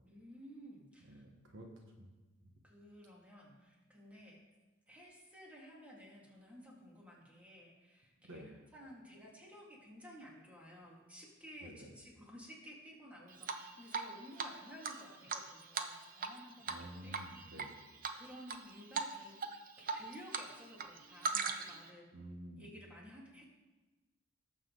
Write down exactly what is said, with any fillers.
음. 네, 그것도 좀. 그러면 근데 헬스를 하면은 저는 항상 궁금한 게 이게 네. 항상 제가 체력이 굉장히 안 좋아요. 쉽게 지치고 쉽게 피곤하면서 근데 제가 운동을 안 하는 건 아니거든요. 안 하는 건 아닌데 그런 이유가 근력이 없어서 그렇다 그 말을 음. 얘기를 많이 하,